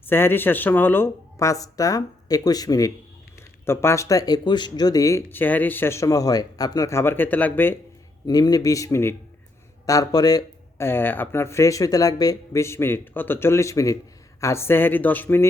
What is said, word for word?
সেহারি শেষ সময় হলো পাঁচটা একুশ মিনিট। তো পাঁচটা একুশ যদি সেহারির শেষ সময় হয়, আপনার খাবার খেতে লাগবে নিম্নে বিশ মিনিট, তারপরে আপনার ফ্রেশ হইতে লাগবে বিশ মিনিট, কত চল্লিশ মিনিট, আর সেহারি দশ মিনিট